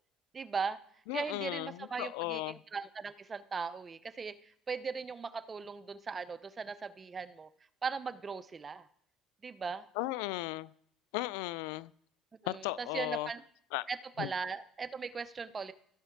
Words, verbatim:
'Di ba? Kaya hindi rin Mm, masama yung pagiging totoo. prangka ng isang tao, eh, kasi puwede rin yung makatulong dun sa ano, dun sa nasabihan mo para mag-grow sila, 'di ba? Mm, mm, Mm, tas yun napan totoo. Ah eto pala, eto may question pa ulit